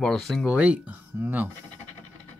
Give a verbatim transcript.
Bought a single eight. No.